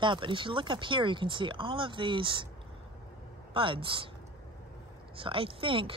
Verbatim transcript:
that. But if you look up here, you can see all of these buds. So I think